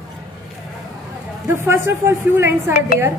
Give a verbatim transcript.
The first of all few lines are there.